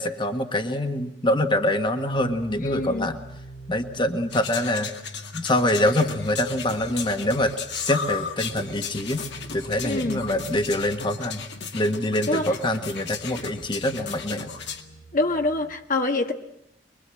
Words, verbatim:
sẽ có một cái nỗ lực nào đấy nó nó hơn những người còn lại. Đấy, thật ra là so về giáo dục người ta không bằng đâu, nhưng mà nếu mà xét về tinh thần ý chí thì thấy là những người mà đi từ lên khó khăn lên đi lên từ khó khăn thì người ta có một cái ý chí rất là mạnh mẽ. Đúng rồi, đúng rồi. À, bởi vậy